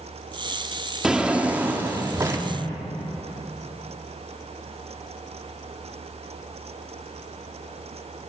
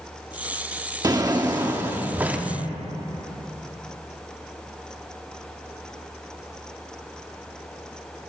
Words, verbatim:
(no speech)